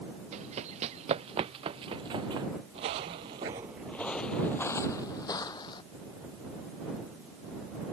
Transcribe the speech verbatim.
(no speech)